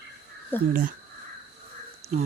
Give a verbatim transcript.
ഇവിടെ